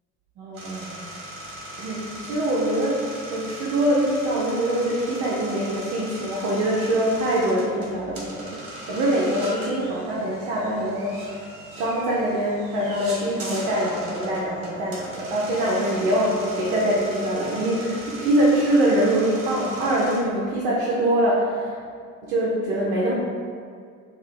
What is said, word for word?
哦，对，其实我觉得我吃多了披萨，我就觉得对披萨已经没什么兴趣了。我觉得吃了太多的披萨了，也不是每个人经常，他可能下班以后刚在那边，他说经常会带两个带两个带两个，到现在我说你别忘记别再带披萨了，因为披萨吃了人容易胖，二就是你披萨吃多了就觉得没那么